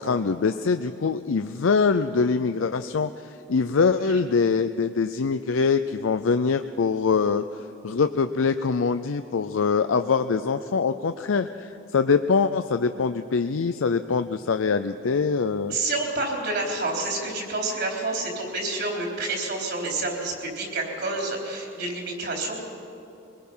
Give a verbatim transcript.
train de baisser. Du coup, ils veulent de l'immigration, ils veulent des, des- des immigrés qui vont venir pour euh, repeupler, comme on dit, pour euh, avoir des enfants. Au contraire, ça dépend, ça dépend du pays, ça dépend de sa réalité. euh. Si on parle de la France, est-ce que tu penses que la France est tombée sur une pression sur les services publics à cause de l'immigration?